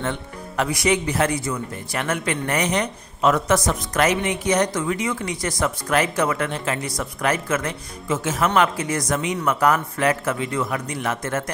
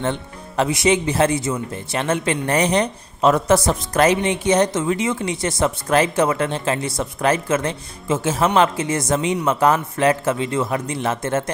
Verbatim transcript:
Channel अभिषेक Bihari zone पे channel पे नए हैं और अब तक सब्सक्राइब नहीं किया है तो वीडियो के नीचे सब्सक्राइब का बटन है, काइंडली सब्सक्राइब कर दें क्योंकि हम आपके लिए ज़मीन, मकान, फ्लैट का वीडियो हर दिन लाते रहते हैं।